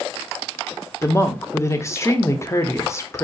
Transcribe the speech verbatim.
The monk, with an extremely courteous